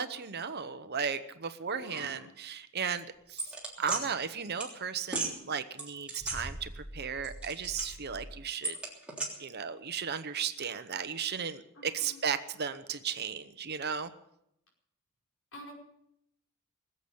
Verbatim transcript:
let you know, like, beforehand, and I don't know, if you know a person, like, needs time to prepare, I just feel like you should, you know, you should understand that, you shouldn't expect them to change, you know?